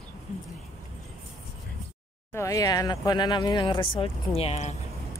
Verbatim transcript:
So ayan, nakuha na namin ang resort niya.